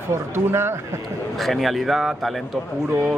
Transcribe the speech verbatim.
Fortuna. Genialidad, talento puro.